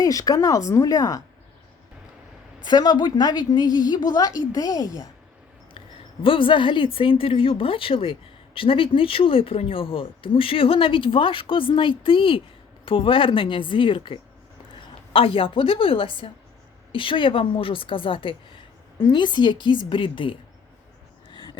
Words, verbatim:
ж канал з нуля. Це, мабуть, навіть не її була ідея. Ви взагалі це інтерв'ю бачили? Чи навіть не чули про нього? Тому що його навіть важко знайти, повернення зірки. А я подивилася. І що я вам можу сказати? Ніс якісь бріди.